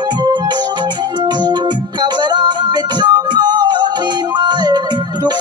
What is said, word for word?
कबरा बिचों बोली माए